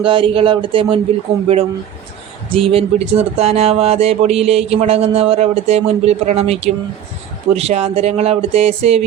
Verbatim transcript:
അഹങ്കാരികൾ അവിടുത്തെ മുൻപിൽ കുമ്പിടും. ജീവൻ പിടിച്ചു നിർത്താനാവാതെ പൊടിയിലേക്ക് മടങ്ങുന്നവർ അവിടുത്തെ മുൻപിൽ പ്രണമിക്കും. പുരുഷാന്തരങ്ങൾ അവിടുത്തെ സേവിക്കും.